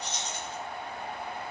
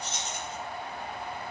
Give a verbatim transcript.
(no speech)